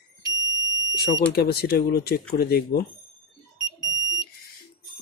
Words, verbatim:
সকল ক্যাপাসিটরগুলো চেক করে দেখব।